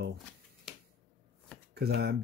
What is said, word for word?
because I'm